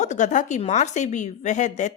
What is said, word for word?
गधा की मार से भी वह दैत्य